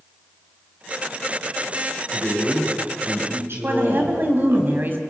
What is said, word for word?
Well, heavenly luminaries